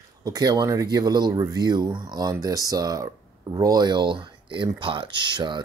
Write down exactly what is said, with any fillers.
Okay, I wanted to give a little review on this uh, Royal Impact uh,